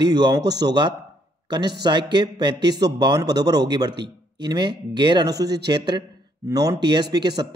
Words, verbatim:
युवाओं को सौगात कनिष्ठ सहायक के पैंतीस सौ बावन पदों पर होगी भर्ती। इनमें गैर अनुसूचित क्षेत्र नॉन टीएसपी के सत्तर